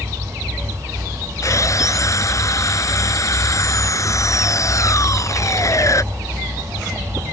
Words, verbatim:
(no speech)